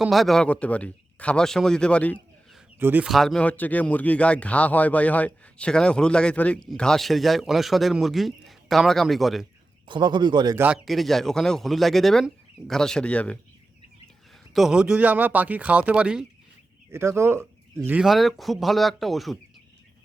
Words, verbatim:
রকমভাবে ব্যবহার করতে পারি, খাবার সঙ্গে দিতে পারি। যদি ফার্মে হচ্ছে গিয়ে মুরগির গায়ে ঘা হয় বা এ হয়, সেখানে হলুদ লাগাইতে পারি, ঘা সেরে যায়। অনেক সময় দেখেন মুরগি কামড়াকামড়ি করে, খোপাখুপি করে, গা কেটে যায়, ওখানে হলুদ লাগিয়ে দেবেন, ঘাটা সেরে যাবে। তো হলুদ যদি আমরা পাখি খাওয়াতে পারি, এটা তো লিভারের খুব ভালো একটা ওষুধ।